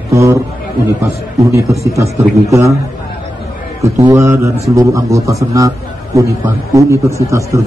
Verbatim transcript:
Rektor Universitas Terbuka, Ketua dan seluruh anggota Senat Universitas Terbuka.